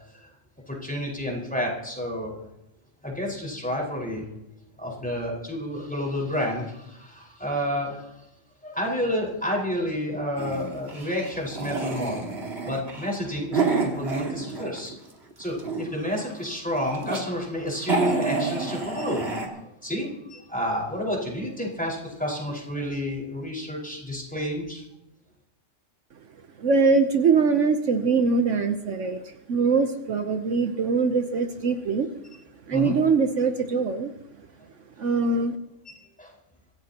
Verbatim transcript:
opportunity and threat. So I guess this rivalry of the two global brands, uh, ideally, ideally uh, reactions matter more, but messaging is what people notice first. So if the message is strong, customers may assume actions to follow. See? Uh, what about you? Do you think fast food customers really research these claims? Well, to be honest, we know the answer, right? Most probably don't research deeply, and we Mhm. don't research at all. Uh,